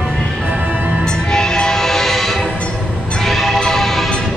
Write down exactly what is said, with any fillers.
(no speech)